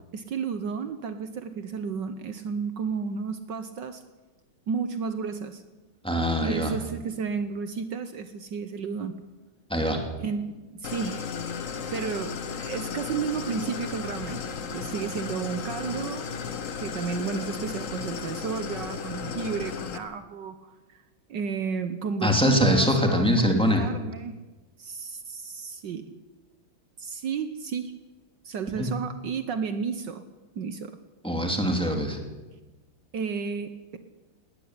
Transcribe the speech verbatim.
Es que el udon, tal vez te refieres al udon, es- son como unas pastas mucho más gruesas. Ah, ahí Y va, esas que se ven gruesitas, ese sí es el udon. ahí va. En, sí, pero es casi el mismo principio que el ramen. Pues sigue siendo un caldo que también, bueno, es especial con salsa de soya, con jengibre, con ajo, eh, con Ah, salsa de verduras, soja también se le con pone. carne. Sí, sí, sí, salsa de soja y también miso, miso. O eso no sé lo que es. Eh,